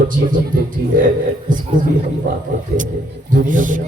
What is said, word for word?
जीवन देती है, इसको भी हम माँ कहते हैं। दुनिया में